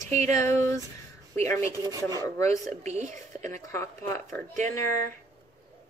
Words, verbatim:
potatoes. We are making some roast beef in the crock pot for dinner.